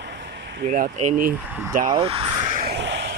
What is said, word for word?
without any doubt.